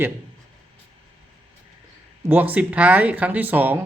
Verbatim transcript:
เจ็ดบวกสิบท้ายครั้งที่สอง